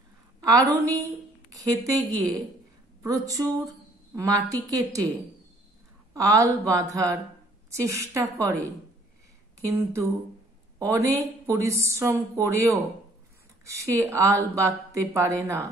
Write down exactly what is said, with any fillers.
আড়নি খেতে গিয়ে প্রচুর মাটি কেটে আল বাঁধার চেষ্টা করে, কিন্তু অনেক পরিশ্রম করেও সে আল বাঁধতে পারে না।